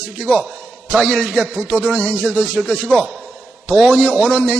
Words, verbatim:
시키고 자기를 이렇게 붙들어두는 현실도 있을 것이고 돈이 오는